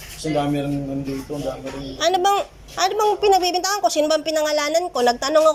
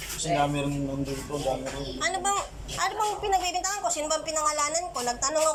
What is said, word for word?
Kasi dami rin nandito, dami rin. Ano bang, ano bang pinagbibintangan ko? Sino bang pinangalanan ko? Nagtanong ako